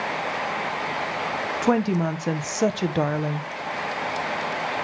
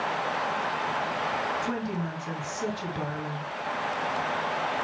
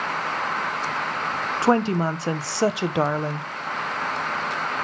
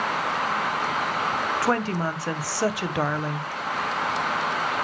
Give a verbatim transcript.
Twenty months and such a darling.